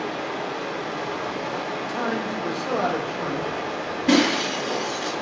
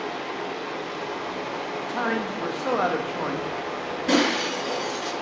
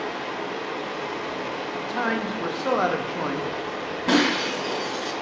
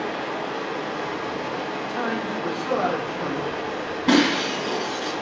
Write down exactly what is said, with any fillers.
Times, we're still out of twenty.